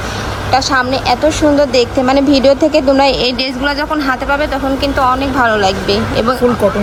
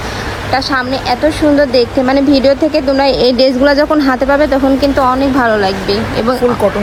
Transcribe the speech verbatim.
তার সামনে এত সুন্দর দেখতে, মানে ভিডিও থেকে তোমরা এই ড্রেসগুলো যখন হাতে পাবে তখন কিন্তু অনেক ভালো লাগবে। এবং ফুল কটন